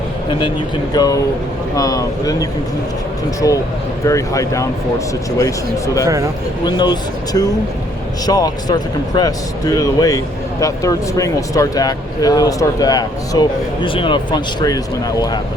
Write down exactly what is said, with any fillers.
and then you can go, uh, then you can con- control very high downforce situations. So that when those two shocks start to compress due to the weight, that third spring will start to act. It'll start to act. So usually on a front straight is when that will happen.